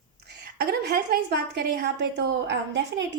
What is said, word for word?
अगर हम health wise बात करें यहाँ पे तो अ, डेफ़िनेटली